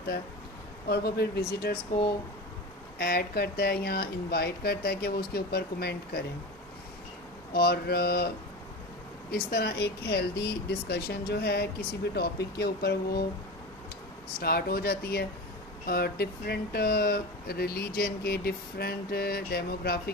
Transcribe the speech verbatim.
है और वो फिर विज़िटर्स को ऐड करता है या इनवाइट करता है कि वो उसके ऊपर कमेंट करें। और इस तरह एक हेल्दी डिस्कशन जो है किसी भी टॉपिक के ऊपर वो स्टार्ट हो जाती है। डिफरेंट रिलीजन के, डिफरेंट डेमोग्राफिक